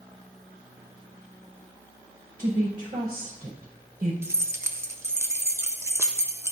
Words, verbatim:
To be trusted. It's